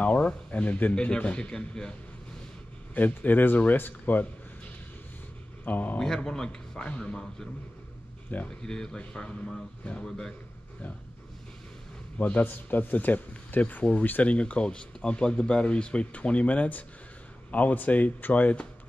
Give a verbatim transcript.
hour and it didn't it kick never in. kick in. Yeah. It it is a risk, but um, we had one like five hundred miles, didn't we? Yeah. Like he did like five hundred miles yeah. on the way back. Yeah. But that's that's the tip. Tip for resetting your coach. Unplug the batteries. Wait twenty minutes. I would say try it